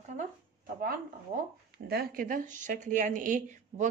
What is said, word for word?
طبعا اهو ده كده الشكل يعني ايه